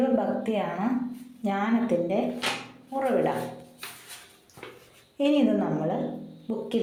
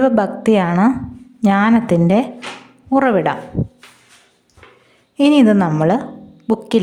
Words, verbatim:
ദൈവഭക്തിയാണ് ജ്ഞാനത്തിൻ്റെ ഉറവിടം. ഇനി ഇത് നമ്മൾ ബുക്കിൽ